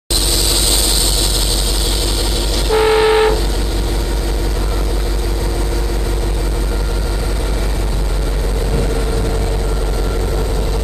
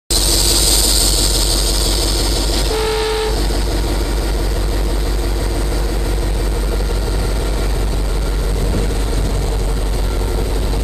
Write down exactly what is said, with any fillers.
(no speech)